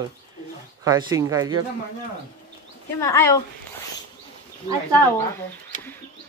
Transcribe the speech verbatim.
khai sinh khai riết. Cái mà ai ô? Ai sao?